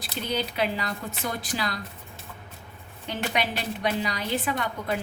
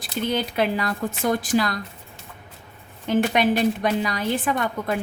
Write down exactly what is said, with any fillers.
create करना, कुछ सोचना, इंडिपेंडेंट बनना, ये सब आपको करना